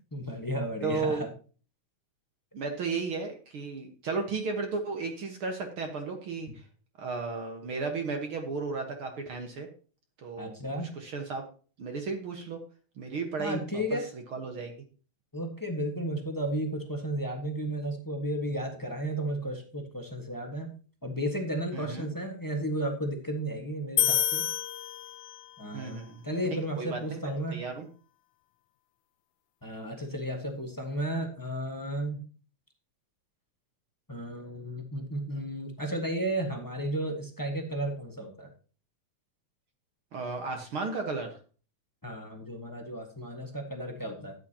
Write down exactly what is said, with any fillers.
बढ़िया बढ़िया। तो मैं तो यही है कि चलो ठीक है फिर, तो एक चीज कर सकते हैं अपन लोग कि आ, मेरा भी मैं भी क्या बोर हो रहा था काफी टाइम से, तो अच्छा। कुछ क्वेश्चंस आप मेरे से भी पूछ लो, मेरी भी हाँ पढ़ाई ठीक है। वापस रिकॉल हो जाएगी। ओके बिल्कुल, मुझको तो अभी कुछ क्वेश्चंस याद हैं क्योंकि मैंने उसको अभी अभी याद कराए हैं, तो मुझे कुछ कुछ क्वेश्चंस याद हैं। और बेसिक जनरल हम्म क्वेश्चंस हैं, ऐसी कोई आपको दिक्कत नहीं आएगी मेरे हिसाब से। हम्म हम्म, हाँ, हम्म। चलिए नहीं फिर मैं कोई आपसे बात नहीं, पूछता मैं हूँ तो मैं। तैयार हूँ। अ, अच्छा चलिए आपसे पूछता हूँ मैं। अ, अम, उम, उम, उम, अच्छा बताइए, हमारे जो स्काई का कलर कौन सा होता है? अ, आसमान का कलर। हाँ, जो हमारा जो आसमान है उसका कलर क्या होता है?